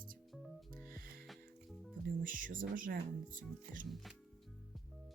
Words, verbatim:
Подивимося, що заважає вам на цьому тижні.